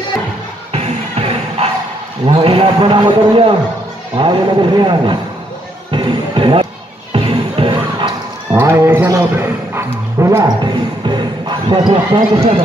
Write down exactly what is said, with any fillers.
Nailah pun motornya. Ada motornya. Ayo sana. Bola. Satu satu satu.